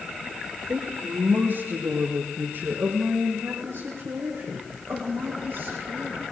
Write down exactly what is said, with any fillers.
I think most of them are the feature of my unhappy situation, of my despair.